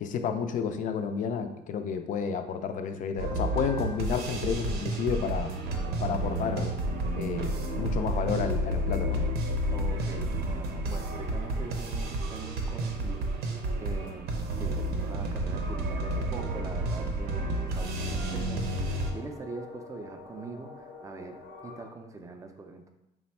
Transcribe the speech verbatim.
que sepa mucho de cocina colombiana, creo que puede aportar también su granito de arena. O sea, pueden combinarse entre ellos inclusive para, para aportar eh, mucho más valor a, a los platos. ¿Quién estaría dispuesto a viajar conmigo a ver qué tal cómo se le dan las cosas?